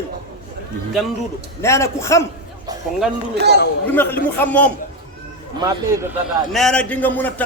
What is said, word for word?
ganduɗo nee na ku xam ko ngandumi ko li mu xam moom ma ɓeydo dada nee na di nga mun a